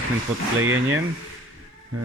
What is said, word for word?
tym podklejeniem.